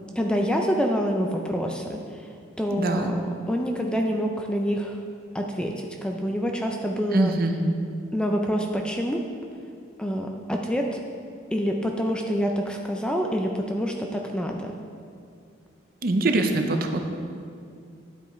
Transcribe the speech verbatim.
когда я задавала ему вопросы, то да. он никогда не мог на них ответить. Как бы у него часто было mm-hmm. на вопрос «почему?» ответ или «потому что я так сказал», или «потому что так надо». Интересный подход.